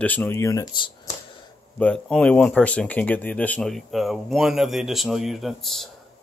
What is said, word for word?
additional units, but only one person can get the additional uh, one of the additional units.